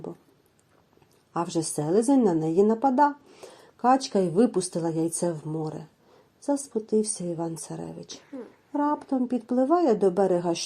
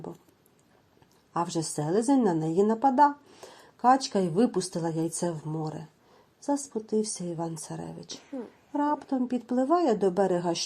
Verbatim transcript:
А вже селезень на неї напада. Качка й випустила яйце в море. Засмутився Іван-царевич. Раптом підпливає до берега